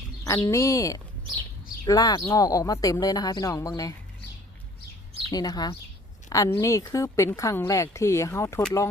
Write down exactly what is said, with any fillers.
อันนี้รากงอกออกมาเต็มเลยนะคะพี่น้องเบิ่งแน่นี่นะคะอันนี้คือเป็นครั้งแรกที่เฮาทดลอง